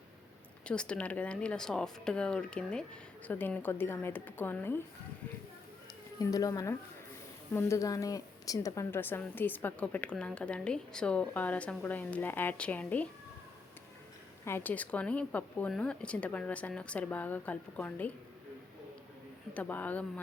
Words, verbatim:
చూస్తున్నారు కదండి, ఇలా సాఫ్ట్గా ఉడికింది. సో దీన్ని కొద్దిగా మెదుపుకొని ఇందులో మనం ముందుగానే చింతపండు రసం తీసి పక్కకు పెట్టుకున్నాం కదండి. సో ఆ రసం కూడా ఇందులో యాడ్ చేయండి. యాడ్ చేసుకొని పప్పును చింతపండు రసాన్ని ఒకసారి బాగా కలుపుకోండి. అంత బాగా